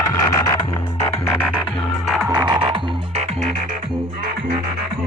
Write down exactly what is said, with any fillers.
(no speech)